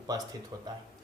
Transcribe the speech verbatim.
उपस्थित होता है।